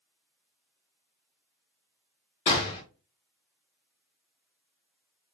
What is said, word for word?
(no speech)